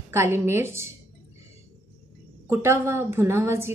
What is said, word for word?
काली मिर्च, कुटा हुआ भुना हुआ जीरा,